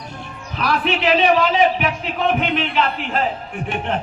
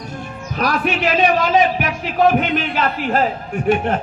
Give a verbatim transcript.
फांसी देने वाले व्यक्ति को भी मिल जाती है।